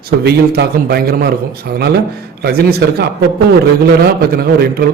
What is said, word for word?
So வெயில் தாக்கம் பயங்கரமாக இருக்கும். ஸோ அதனால் ரஜினி சாருக்கு அப்பப்போ ஒரு ரெகுலராக பார்த்தீங்கன்னா ஒரு இன்டர்வல்